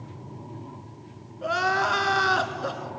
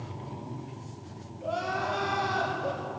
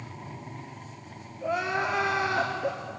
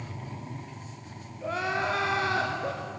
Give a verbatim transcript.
(no speech)